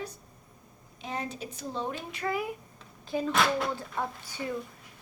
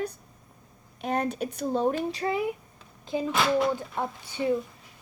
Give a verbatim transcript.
and its loading tray can hold up to